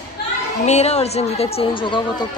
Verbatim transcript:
मेरा और जिंदगी का चेंज होगा वो तो